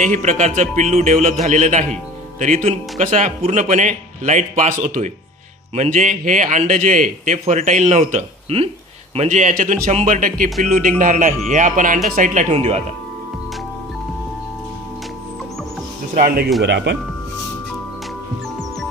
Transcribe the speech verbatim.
कोणत्याही प्रकारचं पिल्लू डेव्हलप झालेलं नाही, तर इथून कसा पूर्णपणे लाईट पास होतोय, म्हणजे हे अंड जे आहे ते फर्टाईल नव्हतं, म्हणजे याच्यातून शंभर टक्के पिल्लू निघणार नाही. हे आपण अंड साईडला ठेवून देऊ. आता दुसरा अंड घेऊ बरं आपण.